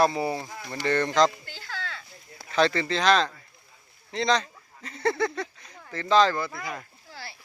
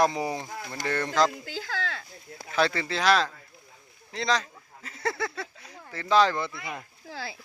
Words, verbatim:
เก้าโมงเหมือนเดิมครับตีห้าใครตื่นตีห้านี่นะตื่นได้บ่ตีห้า